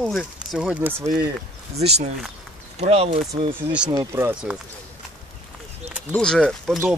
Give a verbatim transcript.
Сьогодні своєю фізичною вправою, своєю фізичною працею. Дуже подобається.